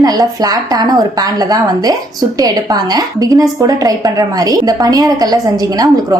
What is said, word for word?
நல்ல பிளாட்டான ஒரு பேன்ல தான் வந்து சுட்டு எடுப்பாங்க. பிகினர்ஸ் கூட ட்ரை பண்ற மாதிரி இந்த பணியார கல்ல செஞ்சீங்கன்னா உங்களுக்கு